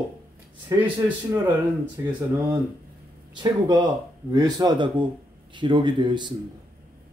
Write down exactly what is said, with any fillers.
셋의 신호라는 책에서는 체구가 왜소하다고 기록이 되어 있습니다.